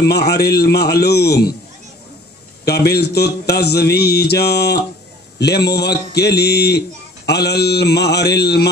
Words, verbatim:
महरिल मालूम कबिलतु तज़वीजा लिमुवक्किली अलल महरिल